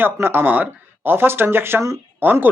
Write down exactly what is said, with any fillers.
আপনার আমার offers transaction on